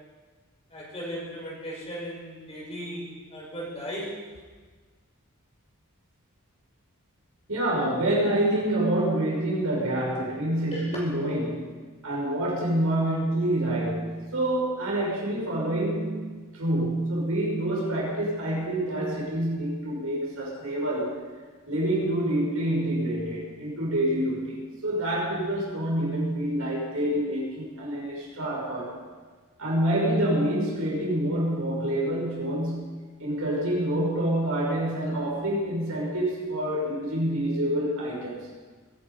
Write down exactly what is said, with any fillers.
actual implementation in daily urban life? Yeah, when I think about bridging the gap between simply knowing and what's environmentally right, so and actually following through. So with those practice, I feel that cities need to make sustainable living too deeply integrated into daily routines so that people don't even feel like they're making an extra effort. And maybe the means creating more walkable zones, encouraging rooftop gardens, and offering incentives for using reusable items.